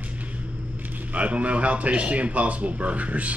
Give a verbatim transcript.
I don't know how tasty Impossible Burgers.